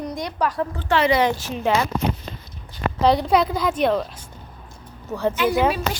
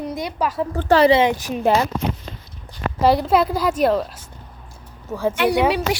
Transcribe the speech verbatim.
Şimdi bakın bu dairelerin içinde farklı farklı hediye var. Bu hediyede